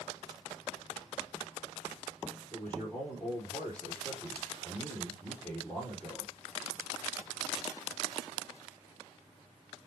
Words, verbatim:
It was your own old horse that took you, and you, you paid long ago.